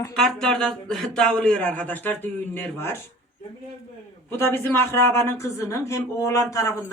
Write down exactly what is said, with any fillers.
Kartlarda dağılıyor arkadaşlar. Düğünler var. Bu da bizim akrabanın kızının hem oğlan tarafından